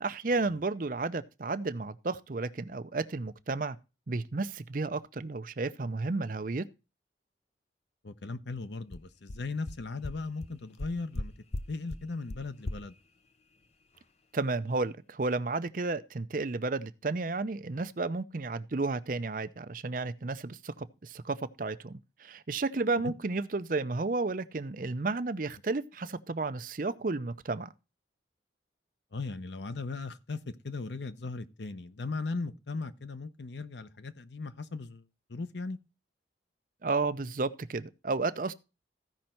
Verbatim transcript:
أحيانا برضو العادة بتتعدل مع الضغط، ولكن أوقات المجتمع بيتمسك بيها أكتر لو شايفها مهمة لهويته. هو كلام حلو برضه، بس إزاي نفس العادة بقى ممكن تتغيّر لمّا تتنقل كده من بلد لبلد؟ تمام، هاقول لك، هو لمّا عادة كده تنتقل لبلد للتانية يعني، الناس بقى ممكن يعدّلوها تاني عادي علشان يعني تناسب الثقف الثقافة بتاعتهم. الشكل بقى تمام. ممكن يفضل زي ما هو، ولكن المعنى بيختلف حسب طبعًا السياق والمجتمع. آه، يعني لو عادة بقى اختفت كده ورجعت ظهرت تاني، ده معناه إن المجتمع كده ممكن يرجع لحاجات قديمة حسب الظروف يعني؟ آه بالضبط كده، أوقات أصلًا